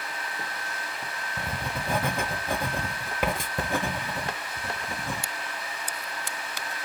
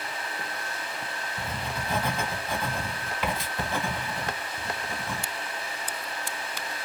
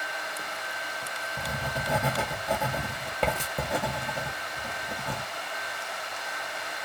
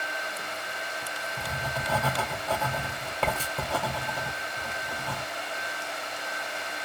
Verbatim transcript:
(no speech)